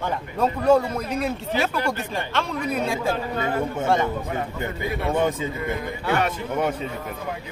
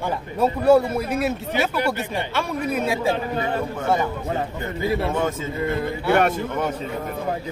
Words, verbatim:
voilà donc loolu mooy li ngeen gis ñëpp ko gis na amul lu ñuy nettal voilà. On va aussi